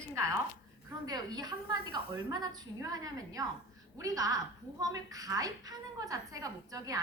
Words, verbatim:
인가요? 그런데요, 이 한마디가 얼마나 중요하냐면요. 우리가 보험을 가입하는 것 자체가 목적이 아니에요.